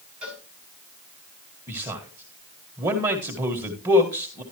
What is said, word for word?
Besides, one might suppose that books